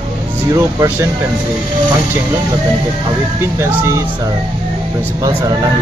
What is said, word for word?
zero percent pensi pangceng lo lakan ke awit pin pensi sar principal sar lang